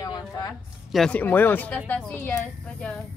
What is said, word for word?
Aguantar. Ya, sí, muevos. Ahorita está así, ya después ya.